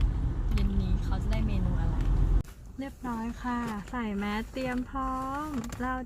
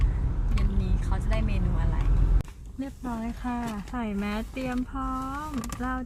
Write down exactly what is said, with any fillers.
เย็นนี้เขาจะได้เมนูอะไรเรียบร้อยค่ะใส่แมสเตรียมพร้อมเรา